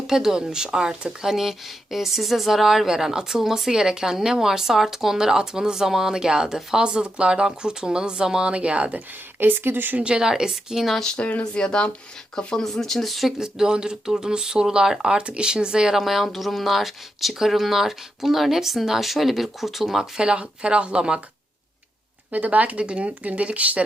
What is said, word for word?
çöpe dönmüş artık. Hani e, size zarar veren, atılması gereken ne varsa artık onları atmanız zamanı geldi. Fazlalıklardan kurtulmanız zamanı geldi. Eski düşünceler, eski inançlarınız ya da kafanızın içinde sürekli döndürüp durduğunuz sorular, artık işinize yaramayan durumlar, çıkarımlar, bunların hepsinden şöyle bir kurtulmak, felah, ferahlamak ve de belki de gün, gündelik işlere